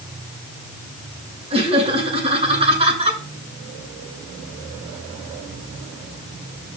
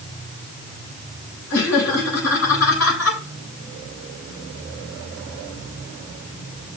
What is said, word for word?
(no speech)